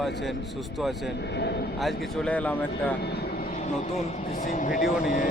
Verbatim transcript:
আছেন, সুস্থ আছেন। আজকে চলে এলাম একটা নতুন ফিশিং ভিডিও নিয়ে।